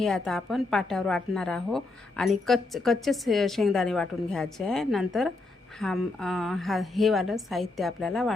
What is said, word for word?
हे आता आपण पाट्यावर वाटणार आहोत आणि कच्च कच्चे शेंगदाणे वाटून घ्यायचे आहे. नंतर हा हा हे वालं साहित्य आपल्याला